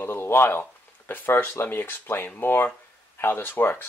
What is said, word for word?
a little while, but first let me explain more how this works.